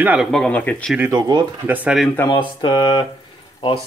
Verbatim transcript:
Csinálok magamnak egy chili dogot, de szerintem azt, azt